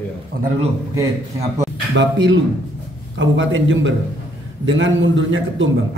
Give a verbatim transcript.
Oh, ntar dulu. Oke, Singapura. Bapilu, Kabupaten Jember, dengan mundurnya Ketum, Bang.